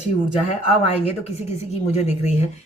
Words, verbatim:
अच्छी ऊर्जा है। अब आएंगे तो किसी किसी की मुझे दिख रही है